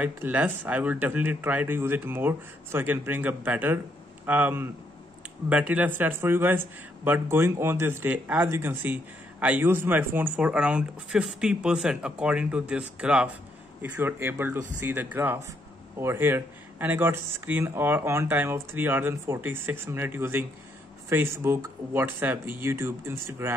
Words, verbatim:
quite less. I will definitely try to use it more so I can bring a better um, battery life stats for you guys. But going on this day, as you can see, I used my phone for around fifty percent according to this graph. If you're able to see the graph over here, and I got screen or on time of three hours and forty-six minutes using Facebook, WhatsApp, YouTube, Instagram.